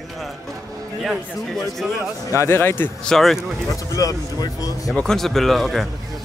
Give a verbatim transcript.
Ja, jeg skal, jeg skal. Nej, det er rigtigt. Sorry. Du må ikke tage billeder af dem. Du må ikke fodres. Jeg må kun tage billeder, okay.